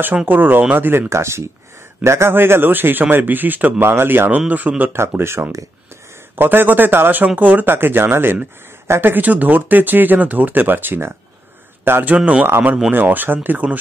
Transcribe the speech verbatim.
শঙ্করও রওনা দিলেন কাশী। দেখা হয়ে গেল সেই সময়ের বিশিষ্ট বাঙালি আনন্দ সুন্দর ঠাকুরের সঙ্গে। কথায় কথায় তারাশঙ্কর তাকে জানালেন, একটা কিছু ধরতে চেয়ে যেন ধরতে পারছি না, তার জন্য আমার মনে অশান্তির কোনো